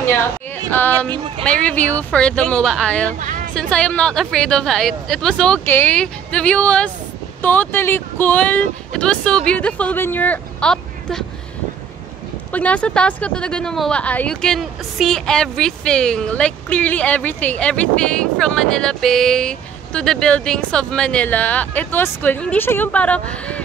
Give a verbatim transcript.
Um, my review for the M O A aisle. Since I am not afraid of height, it was okay. The view was totally cool. It was so beautiful when you're up. Pag nasa taas ka talaga ng M O A, you can see everything. Like, clearly everything. Everything from Manila Bay to the buildings of Manila. It was cool. Hindi siya yung parang